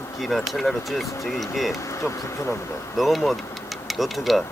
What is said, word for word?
기나 첼라로 찍었을 적에 이게 좀 불편합니다. 너무 너트가